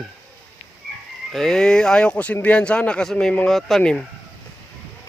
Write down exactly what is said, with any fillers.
Eh, ayaw ko sindihan sana kasi may mga tanim.